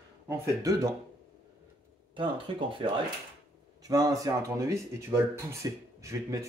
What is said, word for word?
En fait, dedans, tu as un truc en ferraille. Tu vas insérer un tournevis et tu vas le pousser. Je vais te mettre